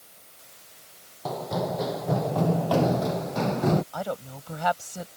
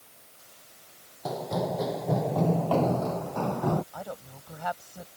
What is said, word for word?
I don't know, perhaps it